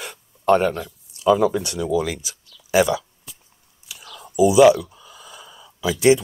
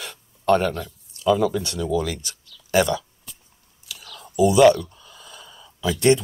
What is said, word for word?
I don't know. I've not been to New Orleans, ever. Although, I did